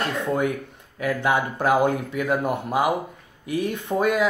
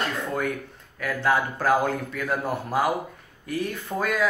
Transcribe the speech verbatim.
que foi é, dado para a Olimpíada normal, e foi